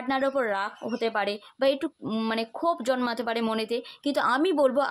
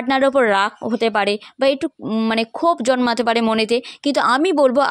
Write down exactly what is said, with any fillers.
পার্টনারের ওপর রাগ হতে পারে বা একটু মানে ক্ষোভ জন্মাতে পারে মনেতে, কিন্তু আমি বলবো